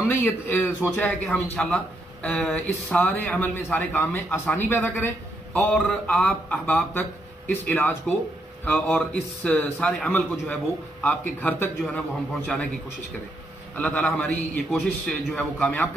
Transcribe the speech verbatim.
हमने ये सोचा है कि हम इंशाल्लाह इस सारे अमल में, सारे काम में आसानी पैदा करें और आप अहबाब तक इस इलाज को और इस सारे अमल को जो है वो आपके घर तक जो है ना वो हम पहुंचाने की कोशिश करें। अल्लाह ताला हमारी ये कोशिश जो है वो कामयाब